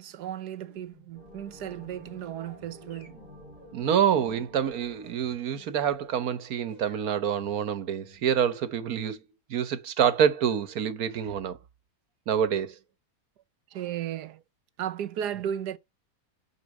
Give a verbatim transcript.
It's only the people means celebrating the Onam festival. No, in Tamil, you, you you should have to come and see in Tamil Nadu on Onam days. Here also people use use it started to celebrating Onam nowadays. Okay. Uh, people are doing the